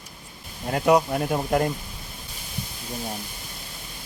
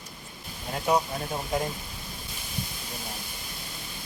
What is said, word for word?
Ganito, ganito magtanim. Ganyan.